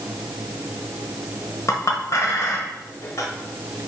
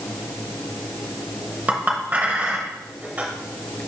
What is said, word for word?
(no speech)